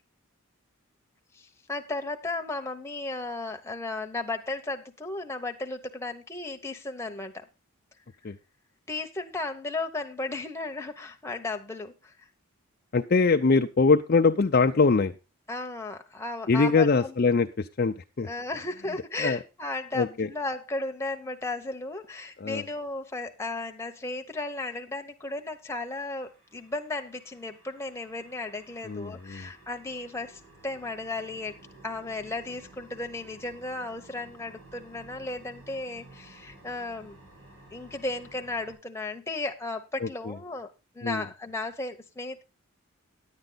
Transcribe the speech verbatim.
ఆ తర్వాత మా మమ్మీ ఆహ్, నా నా బట్టలు సర్దుతూ, నా బట్టలు ఉతకడానికి తీస్తుందనమాట. ఓకే. తీస్తుంటే అందులో కనపడిన ఆ డబ్బులు. అంటే మీరు పోగొట్టుకున్న డబ్బులు దాంట్లో ఉన్నాయి. ఆ! ఆవ్ ఆ ఇది గదా బట్టలు అసలైన ట్విస్ట్ అంటే. ఆ! ఆ! ఆ ఓకే. డబ్బులు అక్కడున్నాయన్నమాట. అసలు ఆ! నేను ఫ ఆహ్, నా స్నేహితురాలిని అడగడానికి కూడా నాకు చాలా ఇబ్బందనిపించింది. ఎప్పుడు నేను ఎవరిని అడగలేదు. హ్మ్. హ్మ్. అది ఫస్ట్ టైమ్ అడగాలి. ఎట్ ఆమె ఎలా తీసుకుంటదో, నేను నిజంగా అవసరానికి అడుగుతున్నానా? లేదంటే ఆహ్, ఇంక దేనికన్నా అడుగుతున్నా అంటే అప్పట్లో ఓకే. నా హ్మ్. నా సె స్నేహితు